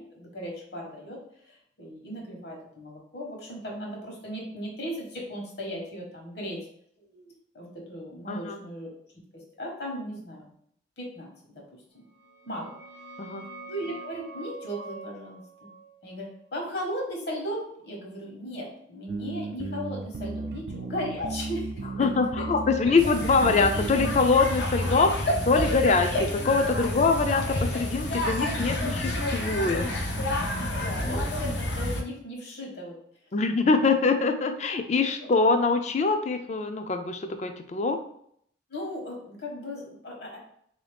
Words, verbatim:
горячий пар дает и и нагревает это молоко. В общем, там надо просто не не тридцать секунд стоять, ее там греть, вот эту Ага. молочную жидкость, а там, не знаю, пятнадцать, допустим. Мало. Ага. Ну, я говорю: "Мне теплый, пожалуйста". Они говорят: "Вам холодный со льдом?" Я говорю: "Нет, мне не холодный со льдом, мне тё горячий". То есть у них вот два варианта: то ли холодный со льдом, то ли горячий. Какого-то другого варианта посерединке для них нет, не существует. Да, это у них не вшито вот. И что, научила ты их, э, ну, как бы, что такое тепло? Ну, э, как бы, з а а